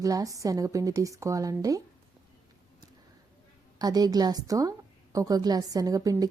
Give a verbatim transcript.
Glass శనగపిండి తీసుకోవాలండి. అదే గ్లాస్తో ఒక గ్లాస్ శనగపిండి